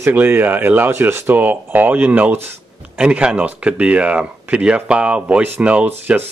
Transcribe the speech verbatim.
Basically, uh, it allows you to store all your notes, any kind of notes, could be a P D F file, voice notes, just